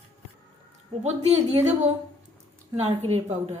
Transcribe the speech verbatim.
উপর দিয়ে দিয়ে দেবো নারকেলের পাউডার।